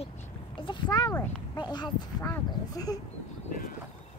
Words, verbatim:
It's a flower, but it has flowers.